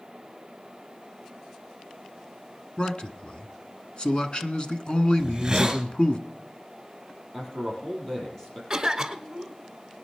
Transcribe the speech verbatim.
Practically, selection is the only means of improvement. After a whole day spent